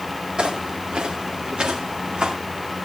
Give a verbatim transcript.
(no speech)